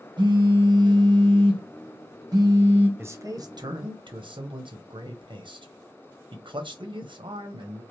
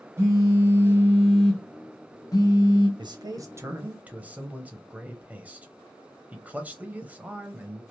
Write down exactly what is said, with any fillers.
His face turned to a semblance of gray paste. He clutched the youth's arm and